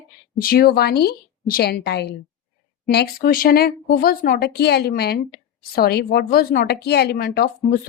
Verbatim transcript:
Giovanni gentile. Next question है, who was not a की element sorry what was not a की element of